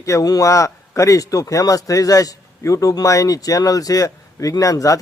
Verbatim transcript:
કે હું આ કરીશ તો ફેમસ થઈ જઈશ. યુટ્યુબમાં એની ચેનલ છે વિજ્ઞાન જાતિ